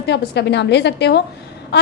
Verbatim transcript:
आप उसका भी नाम ले सकते हो।